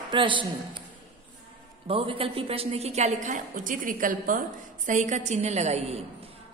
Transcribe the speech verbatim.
प्रश्न, बहुविकल्पी प्रश्न देखिए क्या लिखा है। उचित विकल्प पर सही का चिन्ह लगाइए।